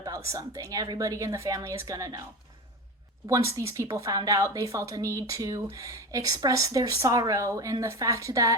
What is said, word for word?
about something. Everybody in the family is gonna know. Once these people found out, they felt a need to express their sorrow and the fact that